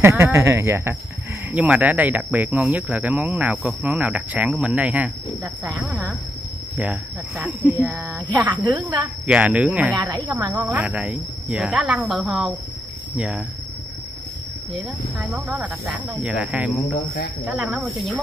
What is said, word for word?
À. Dạ. Nhưng mà ở đây đặc biệt ngon nhất là cái món nào cô? Món nào đặc sản của mình đây ha? Đặc sản hả? Dạ. Đặc sản thì uh, gà nướng đó. Gà nướng à. Gà rẫy không mà ngon lắm. Gà rẫy. Dạ. Rồi cá lăng bờ hồ. Dạ. Vậy đó, hai món đó là đặc sản đây. Vậy là hai món đó khác. Cá lăng nấu cho những món